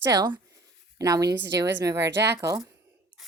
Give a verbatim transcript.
still. And all we need to do is move our jackal